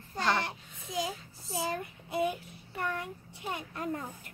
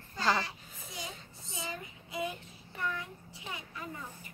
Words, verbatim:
five, six, seven, eight, nine, ten. I'm out.